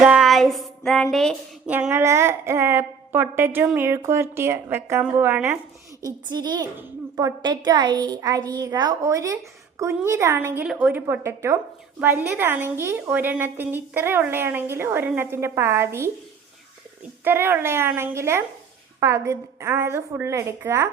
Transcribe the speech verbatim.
Guys ദാണ്ടേ ഞങ്ങൾ potato മെഴുക്കുവരട്ടി വെക്കാൻ പോവാണ്. ഇച്ചിരി പൊട്ടറ്റോ അരി അരിയുക. ഒരു കുഞ്ഞിതാണെങ്കിൽ ഒരു പൊട്ടറ്റോ, വലുതാണെങ്കിൽ ഒരെണ്ണത്തിൻ്റെ ഇത്രയുള്ളതാണെങ്കിൽ ഒരെണ്ണത്തിൻ്റെ പാതി, ഇത്രയുള്ളതാണെങ്കിൽ പകുതി അത് ഫുള്ള് എടുക്കുക.